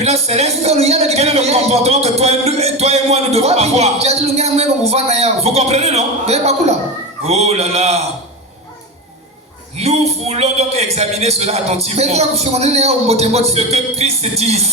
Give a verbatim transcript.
C'est le comportement que toi, toi et moi nous devons avoir. Vous comprenez, non? Oh là là. Nous voulons donc examiner cela attentivement. Ce que Christ dit.